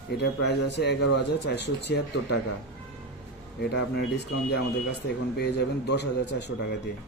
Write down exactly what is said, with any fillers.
এটার প্রাইস আছে এগারো হাজার চারশো ছিয়াত্তর টাকা। এটা আপনারা ডিসকাউন্ট দিয়ে আমাদের কাছ থেকে এখন পেয়ে যাবেন দশ হাজার চারশো টাকা দিয়ে।